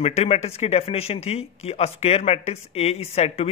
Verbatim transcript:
symmetry matrix की definition थी कि a square matrix A is said to be